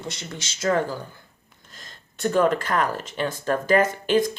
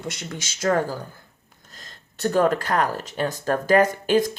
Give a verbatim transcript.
people should be struggling to go to college and stuff. That's it's